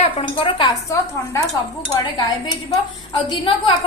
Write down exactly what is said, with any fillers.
आपणकर काश थंडा सब कुआडे गायब हो दिन को